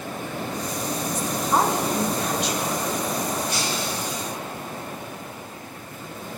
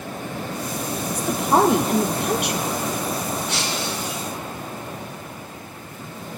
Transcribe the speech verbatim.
It's the party and the country.